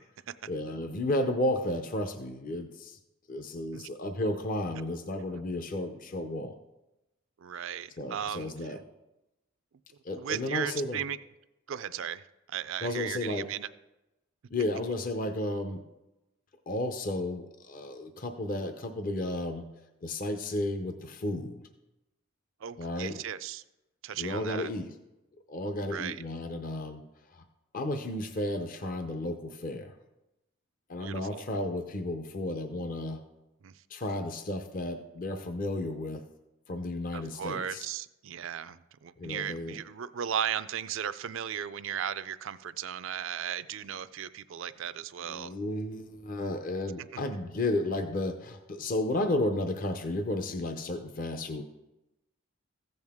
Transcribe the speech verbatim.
Yeah, if you had to walk that, trust me, it's this is an uphill climb, and it's not gonna be a short short walk. Right. So so Um, it's that. And and with then your also, like, streaming go ahead, sorry. I I I was hear gonna you're say, gonna give like, me an yeah, I was gonna say, like, um, also, uh, couple that couple the, um, the sightseeing with the food, Oh, yes, right? yes. We Touching on all gotta that. eat. All gotta eat, Right. man, and, um, I'm a huge fan of trying the local fare, and I know I've Beautiful. traveled with people before that wanna Mm, try the stuff that they're familiar with from the of United States. course. Yeah. You When know, you're you they re rely on things that are familiar when you're out of your comfort zone. I I I do know a few people like that as well. yeah, and I get it, like, the the so when I go to another country, you're gonna see, like, certain fast food